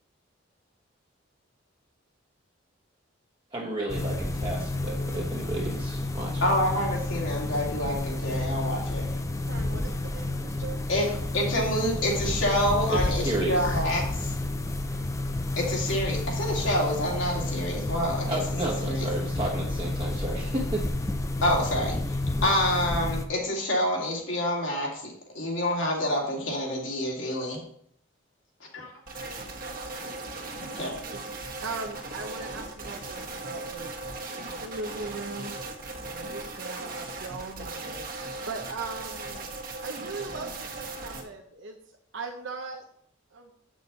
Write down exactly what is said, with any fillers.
I'm really liking Task, by the way, if anybody gets watched. Oh, I haven't seen it. I'm glad you like it, Jay. I'll watch it. it it's a movie, it's a show it's on H B O Max. It's a series. I said a show, it's not a series. Well, I guess oh, no, I'm sorry, I was talking at the same time, sorry. Oh, sorry. Um, it's a show on H B O Max. You don't have that up in Canada, do you, Julie? Um, I want to ask you about the movie room, but um, I really love this topic. It's I'm not, um,